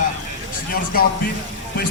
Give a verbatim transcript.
Signor Scoppi,